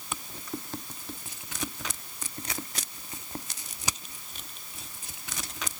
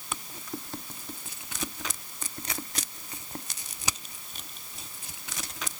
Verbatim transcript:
(no speech)